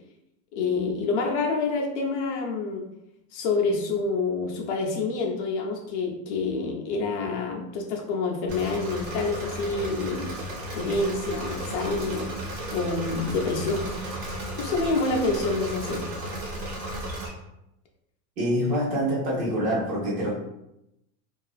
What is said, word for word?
Eh, y lo más raro era el tema mm, sobre su, su padecimiento, digamos, que, que era todas estas como enfermedades mentales, así, mm, demencia, Alzheimer o depresión. Eso me llamó la atención de esa serie. Es bastante particular porque creo